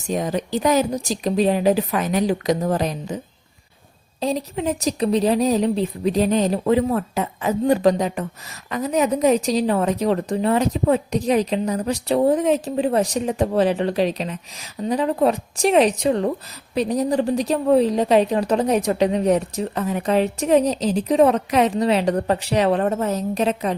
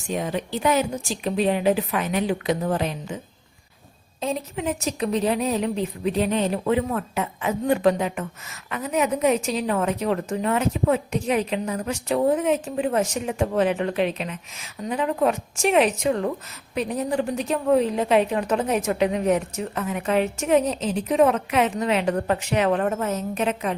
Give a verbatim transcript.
ചെയ്യാറ്. ഇതായിരുന്നു ചിക്കൻ ബിരിയാണിയുടെ ഒരു ഫൈനൽ ലുക്ക് എന്ന് പറയുന്നത്. എനിക്ക് പിന്നെ ചിക്കൻ ബിരിയാണി ആയാലും ബീഫ് ബിരിയാണി ആയാലും ഒരു മുട്ട അത് നിർബന്ധം കേട്ടോ. അങ്ങനെ അതും കഴിച്ച് കഴിഞ്ഞ് നോറയ്ക്ക് കൊടുത്തു. നോറയ്ക്ക് ഇപ്പോൾ ഒറ്റയ്ക്ക് കഴിക്കണമെന്നാണ്, പക്ഷെ ചോറ് കഴിക്കുമ്പോൾ ഒരു വശമില്ലാത്ത പോലെ ആയിട്ടുള്ളൂ കഴിക്കണേ. അന്നേരം അവൾ കുറച്ച് കഴിച്ചുള്ളൂ. പിന്നെ ഞാൻ നിർബന്ധിക്കാൻ പോയില്ല, കഴിക്കുന്നിടത്തോളം കഴിച്ചോട്ടെ എന്ന് വിചാരിച്ചു. അങ്ങനെ കഴിച്ചു കഴിഞ്ഞാൽ എനിക്കൊരു ഉറക്കമായിരുന്നു വേണ്ടത്, പക്ഷേ അവളവിടെ ഭയങ്കര കളി.